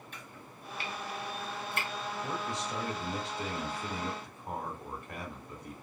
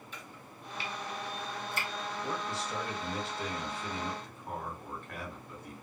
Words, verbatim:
Work was started the next day on fitting up the car or cabin, but the